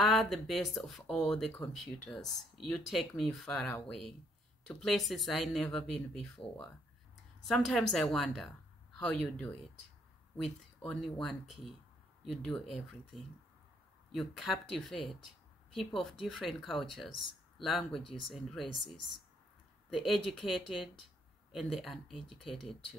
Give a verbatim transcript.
are the best of all the computers. You take me far away to places I never been before. Sometimes I wonder how you do it. With only one key, you do everything. You captivate people of different cultures, languages, and races, the educated and the uneducated too.